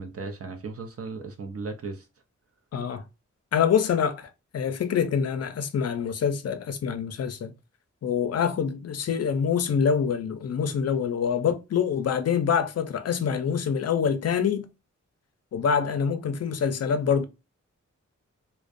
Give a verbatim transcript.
متاش يعني في مسلسل اسمه بلاك ليست. اه، انا بص انا آه، فكره ان انا اسمع المسلسل اسمع المسلسل واخد سي- الموسم الاول الموسم الاول وابطله، وبعدين بعد فتره اسمع الموسم الاول تاني. وبعد انا ممكن في مسلسلات برضو